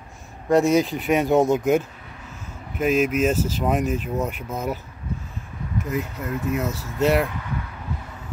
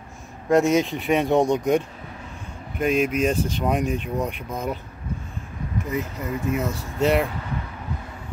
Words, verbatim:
Radiation fans all look good. Okay, A B S is fine. There's your washer bottle. Okay, everything else is there.